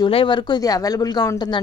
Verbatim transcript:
July వరకు ఇది అవైలబుల్గా ఉంటుందండి.